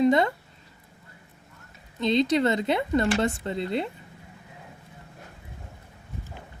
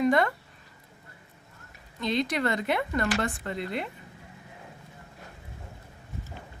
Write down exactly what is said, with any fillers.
ಇಂದ ಏಯ್ಟಿ ವರೆಗೆ ನಂಬರ್ಸ್ ಬರೀರಿ.